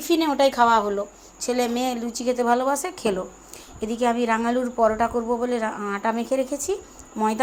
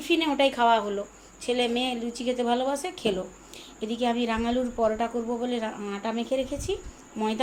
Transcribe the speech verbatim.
টিফিনে ওটাই খাওয়া হলো। ছেলে মেয়ে লুচি খেতে ভালোবাসে, খেলো। এদিকে আমি রাঙালুর পরোটা করব বলে আটা মেখে রেখেছি। ময়দা